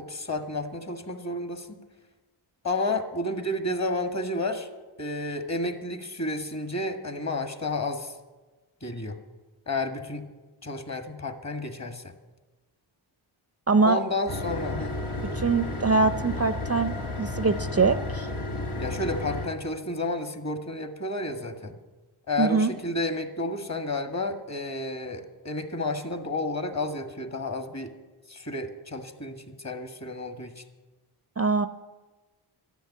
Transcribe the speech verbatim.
otuz saatin altında çalışmak zorundasın. Ama bunun bir de bir dezavantajı var. Ee, emeklilik süresince hani maaş daha az geliyor. Eğer bütün çalışma hayatın part-time geçerse. Ama Ondan sonra bütün hayatın part-time nasıl geçecek? ya şöyle part-time çalıştığın zaman da sigortanı yapıyorlar ya zaten. Hı Eğer o hı. şekilde emekli olursan galiba ee, emekli maaşında doğal olarak az yatıyor. Daha az bir süre çalıştığın için, servis süren olduğu için. Aa,